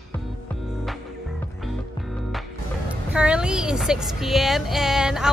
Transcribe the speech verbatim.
Currently it's six p m and I